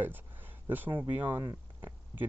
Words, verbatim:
This one will be on getting